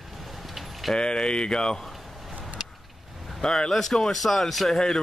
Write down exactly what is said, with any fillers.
Hey, there you go. All right, let's go inside and say hey to